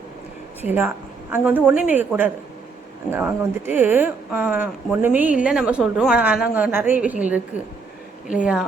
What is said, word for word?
சரிங்களா. அங்கே வந்து ஒன்றுமே இருக்கக்கூடாது. அங்கே அங்கே வந்துட்டு ஒன்றுமே இல்லை நம்ம சொல்கிறோம், ஆனால் அங்கே நிறைய விஷயங்கள் இருக்குது இல்லையா.